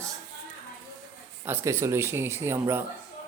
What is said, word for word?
আজকে চলে এসেছি আমরা